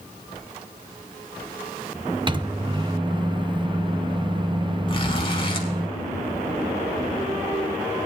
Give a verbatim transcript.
(no speech)